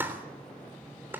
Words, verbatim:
(no speech)